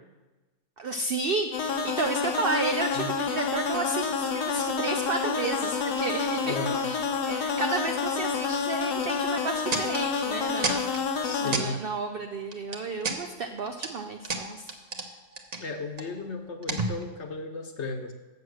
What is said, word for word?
Sim! Então, isso que eu ia falar, ele é o tipo de diretor que eu assisto os filmes assim, três, quatro vezes, porque ele, cada vez que você assiste, você entende um negócio diferente, né? Na, na obra dele. Eu, eu gosto, gosto demais, nossa. É, o meu, meu favorito é o Cavaleiro das Trevas.